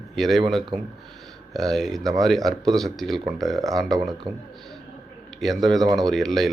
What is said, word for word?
இறைவனுக்கும் இந்த மாதிரி அற்புத சக்திகள் கொண்ட ஆண்டவனுக்கும் எந்த விதமான ஒரு எல்லை